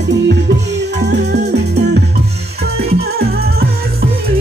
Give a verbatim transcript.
Dibilang